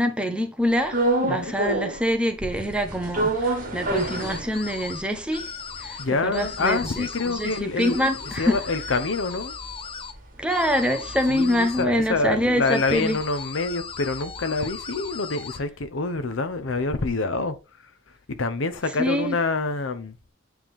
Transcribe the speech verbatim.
una película basada en la serie que era como la continuación de Jesse. ¿Ya? Ah, de, sí, creo Jesse que Pinkman. El, se llama El Camino, ¿no? Claro, esa misma. Sí, esa, bueno, esa, salió esa la peli. La vi en unos medios, pero nunca la vi. Sí, lo te, ¿sabes qué? Oh, de verdad, me había olvidado. Y también sacaron sí. una